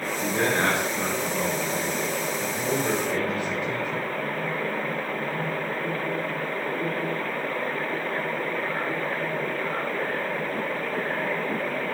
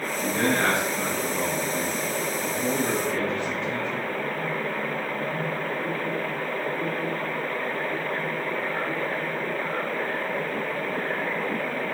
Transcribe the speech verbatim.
and then ask for the holder to get his attention.